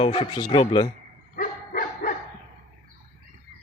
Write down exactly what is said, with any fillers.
się przez groble.